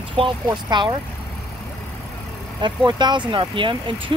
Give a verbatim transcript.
twelve horsepower at four thousand R P M and two